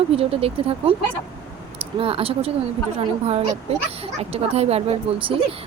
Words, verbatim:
ভিডিওটা দেখতে থাকো, আশা করছি তোমাদের ভিডিওটা অনেক ভালো লাগবে। একটা কথাই বারবার বলছি,